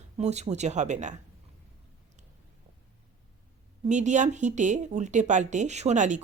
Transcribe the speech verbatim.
মুচমুচে হবে না। মিডিয়াম হিটে উল্টে পাল্টে সোনালি